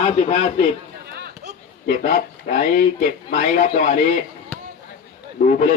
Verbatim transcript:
ห้าสิบห้าสิบเจ็บครับไอ้เจ็บไหมครับจังหวะนี้ดูไปเลย